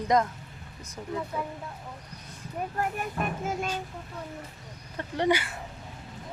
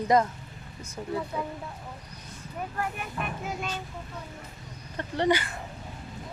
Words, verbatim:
Ganda. Maganda, oh. May parang tatlo na yung kukunin. Tatlo na?